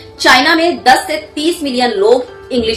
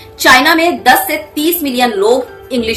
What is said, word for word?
China में दस से तीस मिलियन लोग इंग्लिश